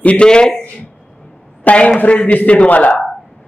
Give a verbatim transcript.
इथे time phrase दिसते तुम्हाला,